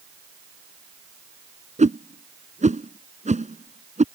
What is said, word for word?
(no speech)